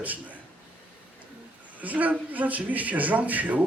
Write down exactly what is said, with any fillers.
Że rzeczywiście rząd się